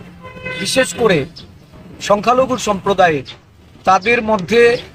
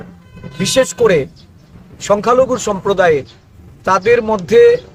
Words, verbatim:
বিশেষ করে সংখ্যালঘু সম্প্রদায়ের, তাদের মধ্যে